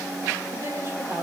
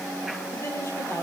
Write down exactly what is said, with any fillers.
(no speech)